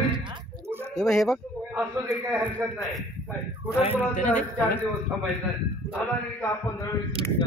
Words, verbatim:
हे बघ हे बघ असं जे काही हरकत नाही कुठं तुला चार दिवस थांबायचं झाला नाही का पंधरा वीस मिनिटं